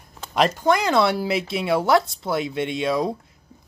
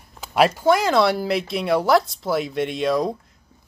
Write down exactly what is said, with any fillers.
I plan on making a Let's Play video